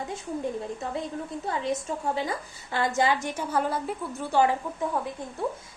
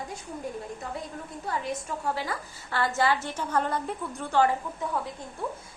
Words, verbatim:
আমাদের home delivery. তবে এগুলো কিন্তু আর রেস্টক হবে না, যার যেটা ভালো লাগবে খুব দ্রুত অর্ডার করতে হবে। কিন্তু